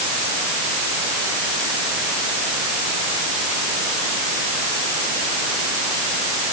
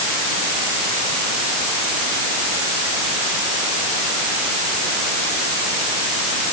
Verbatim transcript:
(no speech)